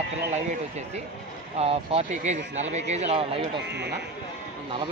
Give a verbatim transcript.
Kilo live weight వచ్చేసి forty kgs నలభై కేజీల లైవ్ వెయిట్ వస్తుందన్న. నలభై